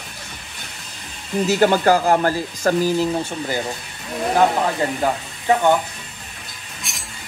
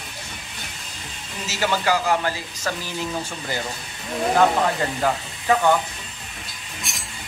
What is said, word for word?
hindi ka magkakamali sa meaning ng sombrero. Napakaganda. Tsaka,